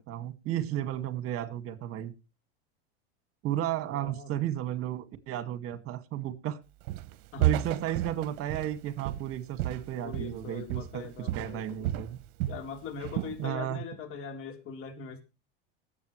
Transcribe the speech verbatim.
सकता हूँ। PH level का मुझे याद हो गया था भाई। पूरा आंसर ही समझ लो याद हो गया था बुक का। और एक्सरसाइज का तो बताया ही कि हाँ पूरी एक्सरसाइज तो याद पूरी ही हो गई एक्सरसाइज थी, उसका बताया तो था कुछ हाँ। कहना ही नहीं था। यार मतलब मेरे को तो इतना याद नहीं हाँ रहता था यार, मेरे स्कूल लाइफ में